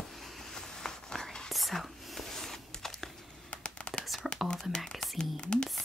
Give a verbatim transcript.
Alright, so those were all the magazines.